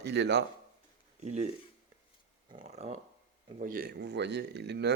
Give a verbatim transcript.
il est là, il est, voilà, vous voyez, vous voyez, il est neuf.